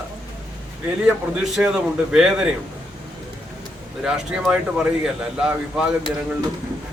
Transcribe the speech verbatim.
വലിയ പ്രതിഷേധമുണ്ട്, വേദനയുണ്ട്. രാഷ്ട്രീയമായിട്ട് പറയുകയല്ല, എല്ലാ വിഭാഗം ജനങ്ങളിലും